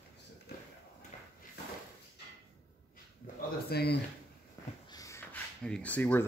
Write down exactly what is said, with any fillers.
Sit there now. The other thing, you can see where the